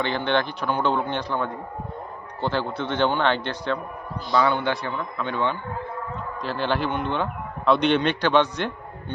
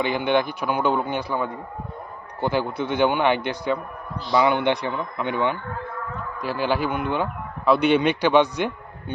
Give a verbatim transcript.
এখান থেকে রাখি, ছোটো মোটো ব্লগ নিয়ে আসলাম আজকে। কোথায় ঘুরতে ঘুরতে যাবো না, আজকে এসছি বাগানের মধ্যে আসি আমরা, আমের বাগান। এখান থেকে রাখি বন্ধুরা। আর ওদিকে মেঘটা বাজছে,